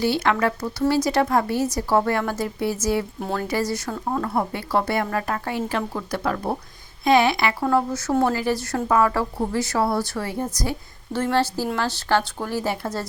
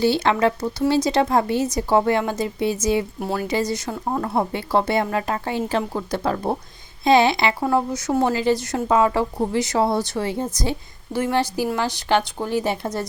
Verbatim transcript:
আমরা প্রথমে যেটা ভাবি যে কবে আমাদের পেজে মনিটাইজেশন অন হবে, কবে আমরা টাকা ইনকাম করতে পারবো। হ্যাঁ, এখন অবশ্য মনিটাইজেশন পাওয়াটাও খুবই সহজ হয়ে গেছে। দুই মাস তিন মাস কাজ করলেই দেখা যায়